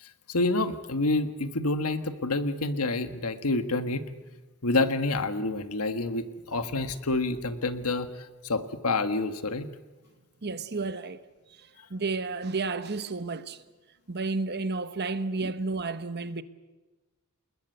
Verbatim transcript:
So you know, we if we don't like the product, we can di- directly return it without any argument. Like in with offline store, you sometimes the shopkeeper argues, right? Yes, you are right. They uh, they argue so much, but in, in offline we have no argument.